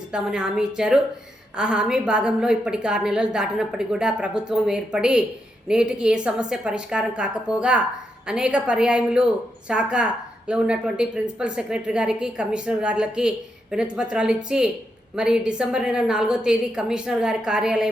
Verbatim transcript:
ఇస్తామని హామీ ఇచ్చారు. ఆ హామీ భాగంలో ఇప్పటికి ఆరు నెలలు దాటినప్పటికీ కూడా ప్రభుత్వం ఏర్పడి నేటికి ఏ సమస్య పరిష్కారం కాకపోగా అనేక పర్యాయములు శాఖలో ఉన్నటువంటి ప్రిన్సిపల్ సెక్రటరీ గారికి, కమిషనర్ గారికి వినతి పత్రాలు ఇచ్చి మరి డిసెంబర్ నెల నాలుగో తేదీ కమిషనర్ గారి కార్యాలయం